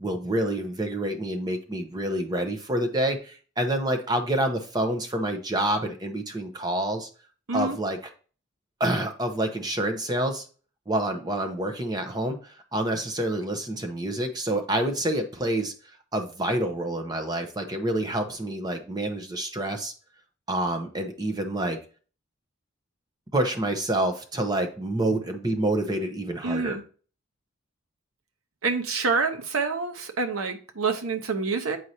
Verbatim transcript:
will really invigorate me and make me really ready for the day. And then, like, I'll get on the phones for my job and in between calls of, Mhm. like of, like, insurance sales while I'm while I'm working at home. I'll necessarily listen to music, so I would say it plays a vital role in my life, like, it really helps me, like, manage the stress, um, and even, like push myself to, like, mot be motivated even Mhm. harder. Insurance sales and, like, listening to music?